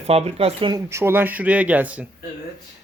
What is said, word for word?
Fabrikasyon üç olan şuraya gelsin. Evet.